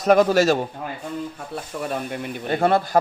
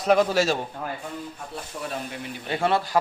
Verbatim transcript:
লাখত ওলাই যাব। নহয়, এখন সাত লাখ টকা ডাউন পেমেণ্ট দিব। এখনত